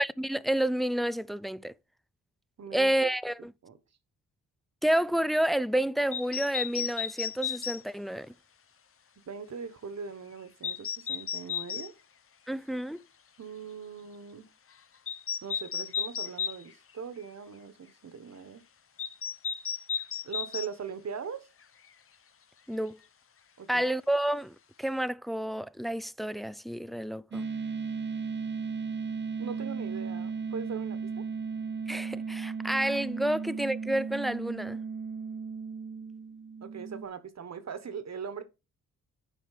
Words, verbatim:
en mil- en los mil novecientos veinte. Eh, Veinte. ¿Qué ocurrió el veinte de julio de mil novecientos sesenta y nueve? Veinte de julio de mil novecientos sesenta y nueve. Ujú. Mm, no sé, pero estamos hablando de historia, mil novecientos sesenta y nueve. No sé, ¿las Olimpiadas? No. Ok. Algo que marcó la historia, así, re loco. No tengo ni idea. ¿Puedes darme una pista? Algo que tiene que ver con la luna. Ok, esa fue una pista muy fácil. El hombre.